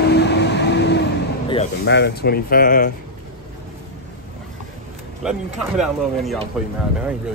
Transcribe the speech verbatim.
We got the Madden twenty-five. Let me comment down below if any of y'all play Madden. I ain't really